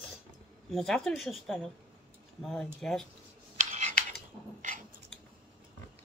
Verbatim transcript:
На завтра еще оставил? Молодец.